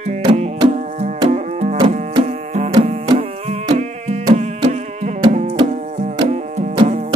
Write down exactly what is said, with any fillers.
(no speech)